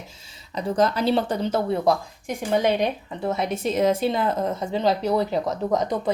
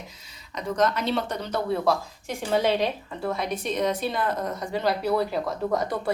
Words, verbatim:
aduga ani makta dum tawbiyo ko sisima leire adu haidi si sina husband wife pi oikre ko aduga atopa